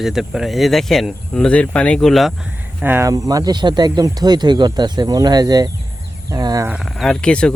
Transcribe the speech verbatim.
যেতে পারে। এই দেখেন নদীর পানিগুলো মাটির সাথে একদম থই থই করতেছে, মনে হয় যে আর কিছু